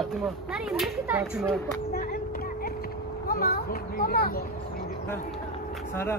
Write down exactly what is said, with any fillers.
Fatima. Mariam, look at that tree. Mama, Mama. Sarah.